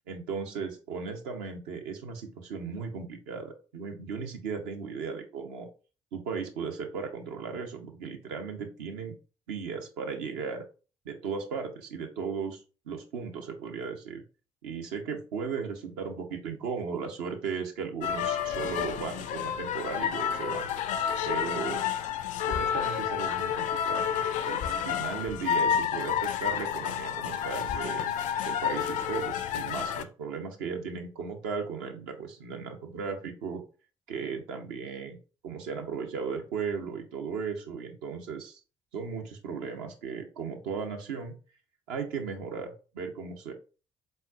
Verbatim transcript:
Entonces, honestamente, es una situación muy complicada. Yo, yo ni siquiera tengo idea de cómo tu país puede hacer para controlar eso, porque literalmente tienen vías para llegar de todas partes y de todos los puntos, se podría decir. Y sé que puede resultar un poquito incómodo. La suerte es que algunos solo van de forma temporal y luego se van. Pero honestamente es algo muy complicado. Al final del día eso puede afectar la economía como tal de- del país de ustedes y más los problemas que ya tienen como tal con el- la cuestión del narcotráfico, que también cómo se han aprovechado del pueblo y todo eso. Y entonces son muchos problemas que como toda nación hay que mejorar, ver cómo se